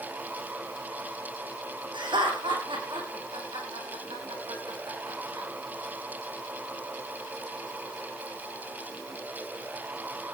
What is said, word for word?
(no speech)